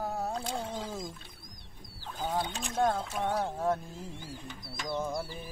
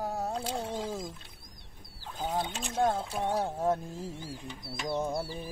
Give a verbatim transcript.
ঠান্ডা পানি জলে